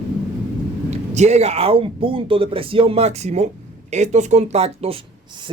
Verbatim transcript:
llega a un punto de presión máximo, estos contactos